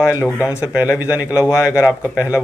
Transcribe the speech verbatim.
lockdown से पहले visa निकला हुआ है, अगर आपका पहला